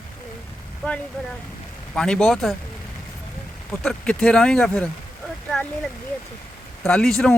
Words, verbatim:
ਪਾਣੀ ਬੜਾ ਪਾਣੀ ਬਹੁਤ ਹੈ ਪੁੱਤਰ ਕਿੱਥੇ ਰਹਾਂਗਾ ਫਿਰ ਟਰਾਲੀ ਲੱਗੀ ਇੱਥੇ ਟਰਾਲੀ ਚ